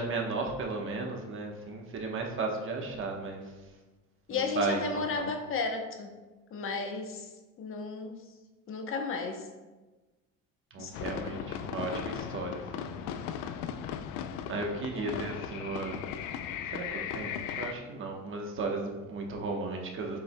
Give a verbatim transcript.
é menor, pelo menos, né? Assim, seria mais fácil de achar, mas E a num gente até bairro morava normal. perto, mas não, nunca mais. Nossa, realmente, uma ótima história, assim. Ah, eu queria ter, assim, uma. Será que eu tenho? Eu acho que não. Umas histórias muito românticas,